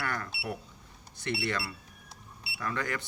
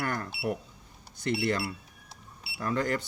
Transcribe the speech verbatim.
ห้า หกสี่เหลี่ยมตามด้วย เอฟ